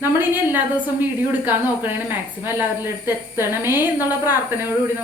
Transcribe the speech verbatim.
നമ്മളിനി എല്ലാ ദിവസവും വീഡിയോ എടുക്കാൻ നോക്കണേ മാക്സിമം എല്ലാവരുടെ അടുത്ത് എത്തണമേ എന്നുള്ള പ്രാർത്ഥനയോടുകൂടി